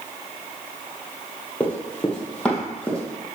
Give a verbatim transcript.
(no speech)